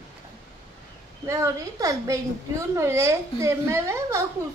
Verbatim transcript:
Ve ahorita el veintiuno de este mes va justo.